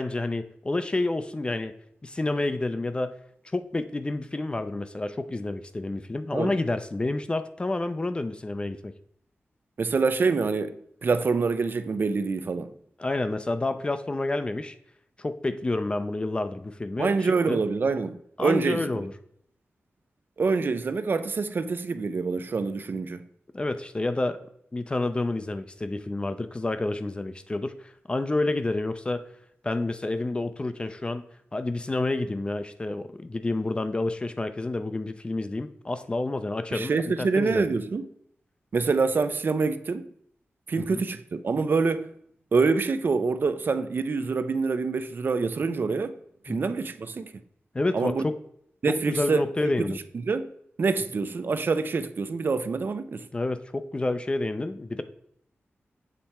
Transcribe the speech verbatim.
bence hani o da şey olsun diye hani bir sinemaya gidelim ya da çok beklediğim bir film vardır mesela. Çok izlemek istediğim bir film. Ha, ona Evet. gidersin. Benim için artık tamamen buna döndü sinemaya gitmek. Mesela şey mi hani platformlara gelecek mi belli değil falan. Aynen mesela daha platforma gelmemiş. Çok bekliyorum ben bunu yıllardır bu filmi. Anca öyle Çıktı. olabilir aynen. Anca Önce öyle izlemek. olur. Önce izlemek artı ses kalitesi gibi geliyor bana şu anda düşününce. Evet işte ya da bir tanıdığımın izlemek istediği film vardır. Kız arkadaşım izlemek istiyordur. Anca öyle giderim. Yoksa ben mesela evimde otururken şu an hadi bir sinemaya gideyim ya işte o- gideyim buradan bir alışveriş merkezinde bugün bir film izleyeyim. Asla olmaz yani açarım Şey internetten seçeneğine ne izlerim. diyorsun? Mesela sen sinemaya gittin. Hı Film hı. kötü çıktı. Ama böyle öyle bir şey ki o orada sen yedi yüz lira, bin lira, bin beş yüz lira yatırınca oraya filmden bile çıkmasın ki. Evet Ama bak bu çok çok güzel bir Netflix'te noktaya film kötü değindin. çıkınca next diyorsun. Aşağıdaki şeye tıklıyorsun. Bir daha o filme devam etmiyorsun. Evet çok güzel bir şeye değindin. Bir de